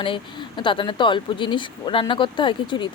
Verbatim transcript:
মানে তাতে না তো অল্প জিনিস রান্না করতে হয় খিচুড়ি,